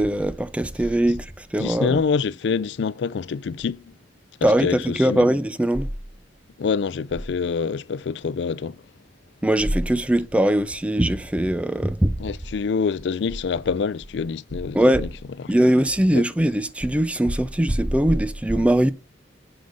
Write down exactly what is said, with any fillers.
euh, parc Astérix, et cetera. Disneyland, ouais, j'ai fait Disneyland Paris quand j'étais plus petit. Paris, t'as Astérix fait que à aussi. Paris, Disneyland? Ouais, non, j'ai pas fait, euh, j'ai pas fait autre part et toi. Moi j'ai fait que celui de Paris aussi, j'ai fait... euh, Les studios aux États-Unis qui sont l'air pas mal, les studios Disney aux Ouais, États-Unis qui sont l'air il y a aussi, je crois, il y a des studios qui sont sortis, je sais pas où, des studios Mario.